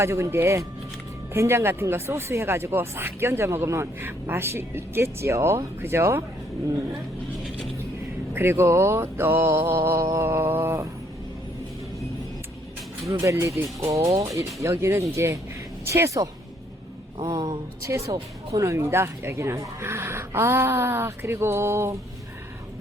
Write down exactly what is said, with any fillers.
가지고 이제 된장 같은 거 소스 해가지고 싹 끼얹어 먹으면 맛이 있겠지요. 그죠? 음. 그리고 또 블루벨리도 있고, 여기는 이제 채소, 어, 채소 코너입니다. 여기는. 아, 그리고